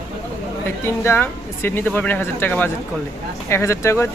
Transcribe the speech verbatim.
এই তিনটা সেট নিতে পারবেন এক হাজার টাকা বাজেট করলে। এক হাজার টাকা করে